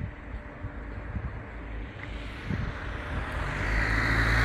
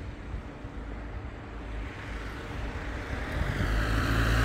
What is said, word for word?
(no speech)